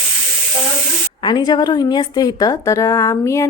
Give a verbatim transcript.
आणि जेव्हा रोहिणी असते इथं तर मी